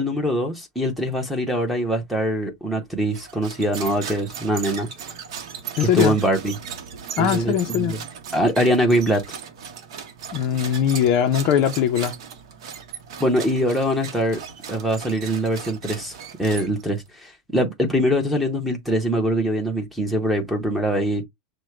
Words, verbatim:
número dos y el tres va a salir ahora y va a estar una actriz conocida nueva que es una nena ¿En que estuvo en serio? Barbie. No Ah, sé en si serio, en serio. Ar- Ariana Greenblatt. Mm, ni idea, nunca vi la película. Bueno, y ahora van a estar, va a salir en la versión tres, eh, el tres. La- el primero de estos salió en dos mil trece, me acuerdo que yo vi en dos mil quince por ahí por primera vez y